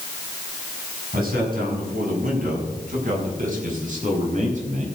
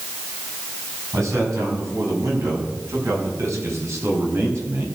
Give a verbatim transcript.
I sat down before the window, took out the biscuits that still remained to me,